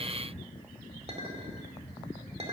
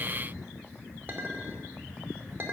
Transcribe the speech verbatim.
(no speech)